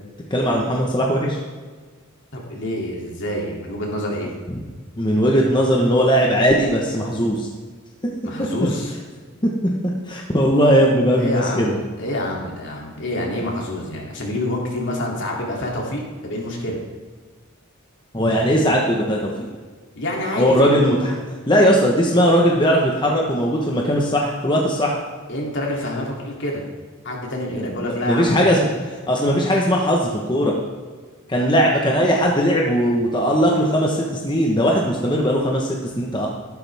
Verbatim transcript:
تتكلم عن محمد صلاح وحش؟ طب ليه؟ ازاي؟ من وجهة نظر ايه؟ من وجهة نظر ان هو لاعب عادي بس محظوظ. محظوظ؟ والله يا ابني بقى ايه يا الناس كده. عم؟ ايه يا عم؟ ايه يا عم؟ ايه يعني ايه محظوظ؟ يعني عشان بيجيب جوان كتير مثلا ساعات بيبقى فيها توفيق؟ طب ايه المشكلة؟ هو يعني ايه ساعات بيبقى فيها توفيق؟ يعني هو عادي. الراجل متح... لا يا اسطى، دي اسمها راجل بيعرف يتحرك وموجود في المكان الصح في الوقت الصح. انت راجل فهمان فبتقول كده. حد تاني غيرك يقول لك لا يا مفيش حاجه عم. اسم... اصل مفيش حاجه اسمها حظ في الكوره. كان لعب كان اي حد لعب وتألق له خمس ست سنين، ده واحد مستمر بقاله خمس ست سنين تألق.